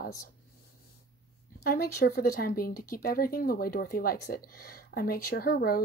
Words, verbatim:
I make sure for the time being to keep everything the way Dorothy likes it. I make sure her rows